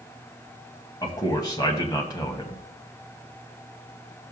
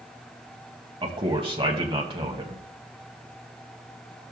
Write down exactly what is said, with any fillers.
Of course I did not tell him.